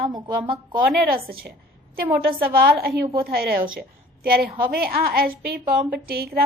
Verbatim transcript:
મૂકવામાં કોને રસ છે તે મોટો સવાલ અહીં ઊભો થઈ રહ્યો છે। ત્યારે હવે આ એચપી પંપ ટી